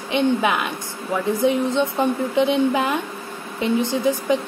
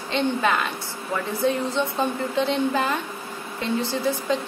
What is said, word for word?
in banks. What is the use of computer in bank? Can you see this picture?